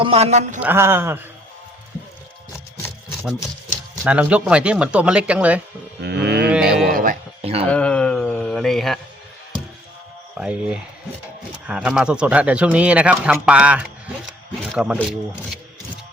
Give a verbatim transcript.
มันมันนั่นลองยกหน่อยที่เหมือนตัวมันเล็กจังเลยแนวหัวเข้าไปเออนี่ฮะไปหาทำมาสดๆฮะเดี๋ยวช่วงนี้นะครับทำปลาแล้วก็มาดู